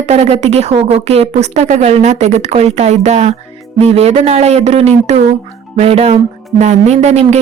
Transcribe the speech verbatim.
ತರಗತಿಗೆ ಹೋಗೋಕೆ ಪುಸ್ತಕಗಳನ್ನ ತೆಗೆದುಕೊಳ್ತಾ ಇದ್ದ. ನಿವೇದನಾಳ ಎದುರು ನಿಂತು, ಮೇಡಮ್, ನನ್ನಿಂದ ನಿಮ್ಗೆ